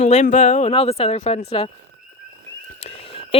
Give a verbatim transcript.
limbo and all this other fun stuff.